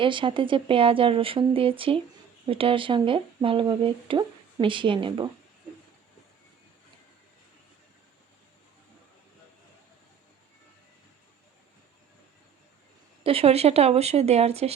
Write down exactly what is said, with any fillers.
এর সাথে যে পেঁয়াজ আর রসুন দিয়েছি ওটার সঙ্গে ভালোভাবে একটু মিশিয়ে নেব। তো সরিষাটা অবশ্যই দেওয়ার চেষ্টা